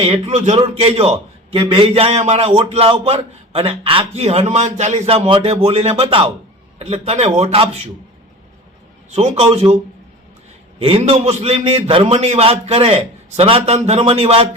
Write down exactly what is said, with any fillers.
એટલું જરૂર કહેજો કે બેહી જાય અમારા ઓટલા ઉપર અને આખી હનુમાન ચાલીસા મોઢે બોલીને બતાવ એટલે તને વોટ આપશું. શું કહું છું? હિન્દુ મુસ્લિમની ધર્મની વાત કરે, સનાતન ધર્મની વાત